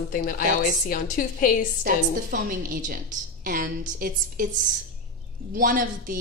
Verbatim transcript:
something that that's, I always see on toothpaste. That's and... the foaming agent, and it's it's one of the